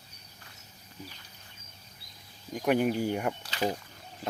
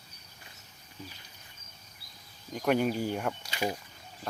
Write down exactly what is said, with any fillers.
นี่ก็ยังดีครับโอ้ไหล